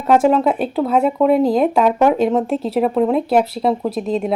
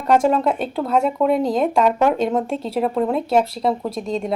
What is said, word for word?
কাঁচা লঙ্কা একটু ভাজা করে নিয়ে তারপর এর মধ্যে কিছুটা পরিমাণে ক্যাপসিকাম কুচি দিয়ে দিলাম।